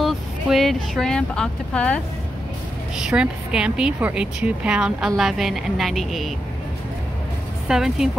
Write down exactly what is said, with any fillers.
Squid, shrimp, octopus, shrimp scampi for a two pound, eleven ninety-eight. seventeen